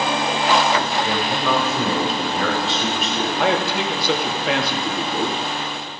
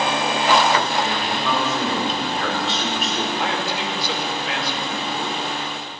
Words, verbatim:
The American Superstition. I have taken such a fancy to the word